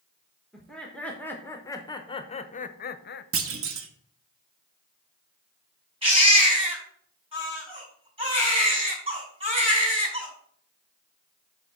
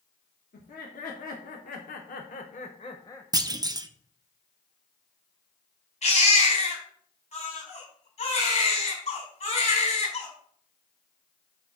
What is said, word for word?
(no speech)